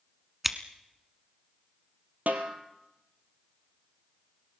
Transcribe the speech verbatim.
(no speech)